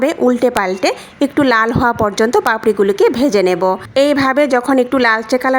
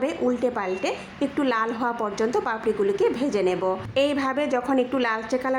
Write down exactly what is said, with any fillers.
উল্টে পাল্টে একটু লাল হওয়া পর্যন্ত পাপড়িগুলিকে ভেজে নেব। এইভাবে যখন একটু লালচে কালার